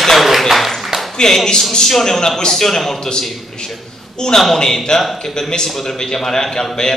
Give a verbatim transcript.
europea. Qui è in discussione una questione molto semplice, una moneta che per me si potrebbe chiamare anche albergo,